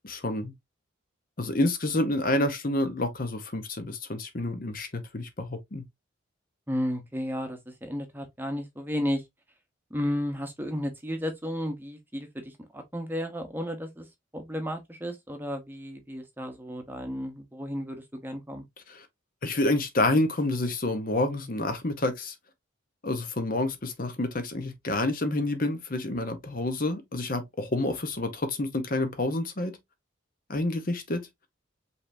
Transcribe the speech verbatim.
Schon. Also, insgesamt in einer Stunde locker so fünfzehn bis zwanzig Minuten im Schnitt, würde ich behaupten. Hm, okay, ja, das ist ja in der Tat gar nicht so wenig. Hm, hast du irgend 'ne Zielsetzung, wie viel für dich in Ordnung wäre, ohne dass es problematisch ist? Oder wie wie ist da so dein wohin würdest du gern kommen? Ich will eigentlich dahin kommen, dass ich so morgens und nachmittags also, von morgens bis nachmittags eigentlich gar nicht am Handy bin, vielleicht in meiner Pause. Also, ich habe auch Homeoffice, aber trotzdem so 'ne kleine Pausenzeit eingerichtet.